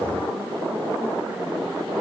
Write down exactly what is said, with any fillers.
(no speech)